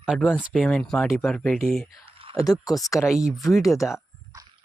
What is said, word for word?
Advance payment ಮಾಡಿ ಬರಬೇಡಿ. ಅದಕ್ಕೋಸ್ಕರ ಈ ವಿಡಿಯೋದ